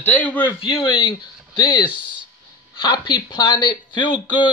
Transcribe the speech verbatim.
Today we're reviewing this Happy Planet Feel Good